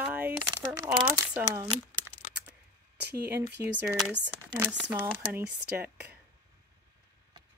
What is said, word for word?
guys were awesome. Tea infusers and a small honey stick.